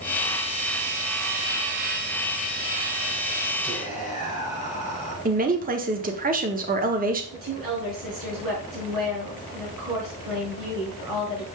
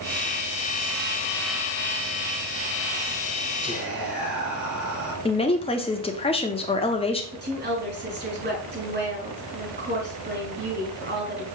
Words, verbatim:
Yeah. In many places, depressions or elevations. The two elder sisters wept and wailed, and of course blamed beauty for all that had